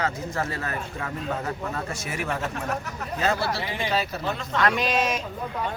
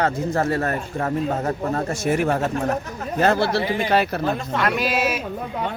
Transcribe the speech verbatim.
अधीन झालेला आहे ग्रामीण भागात पण आता शहरी भागात म्हणा, याबद्दल तुम्ही काय करणार? आम्ही